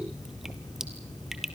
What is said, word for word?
(no speech)